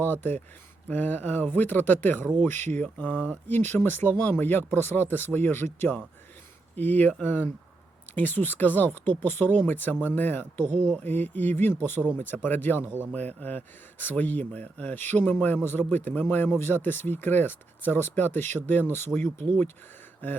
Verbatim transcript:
витратити гроші, іншими словами, як просрати своє життя. І Ісус сказав, хто посоромиться мене, того і Він посоромиться перед янголами своїми. Що ми маємо зробити? Ми маємо взяти свій крест, це розп'яти щоденно свою плоть,